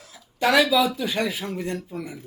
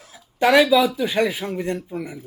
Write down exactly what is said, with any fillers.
তারাই বাহাত্তর সালে সংবিধান প্রণয়ন